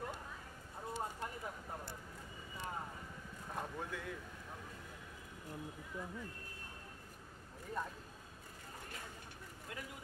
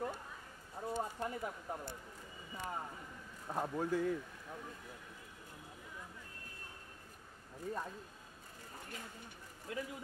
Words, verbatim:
और वो अच्छा नहीं था कुत्ता वाला। हाँ हाँ बोल दे। अरे आज